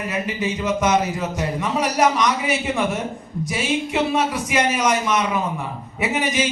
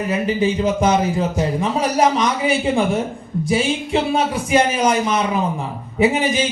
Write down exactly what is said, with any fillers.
രണ്ടിന്റെ ഇരുപത്തി ആറ് ഇരുപത്തി ഏഴ് നമ്മളെല്ലാം ആഗ്രഹിക്കുന്നത് ജയിക്കുന്ന ക്രിസ്ത്യാനികളായി മാറണമെന്നാണ്. എങ്ങനെ ജയിക്കും?